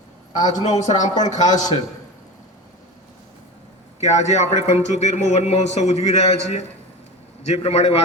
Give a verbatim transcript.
આજનો અવસર આમ પણ ખાસ છે કે આજે આપણે પંચોતેરમો વન મહોત્સવ ઉજવી રહ્યા છીએ. જે પ્રમાણે